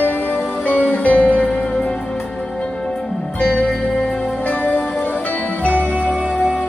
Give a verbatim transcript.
(no speech)